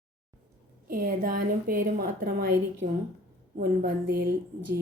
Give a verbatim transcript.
ഏതാനും പേര് മാത്രമായിരിക്കും മുൻപന്തിയിൽ ജീ